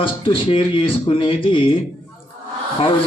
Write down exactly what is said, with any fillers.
first share చేసుకునేది house